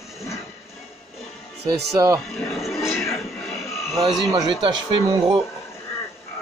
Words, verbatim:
C'est ça. Vas-y, moi je vais t'achever mon gros.